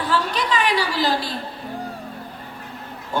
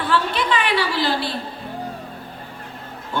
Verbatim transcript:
हमके काहे ना बुलौनी?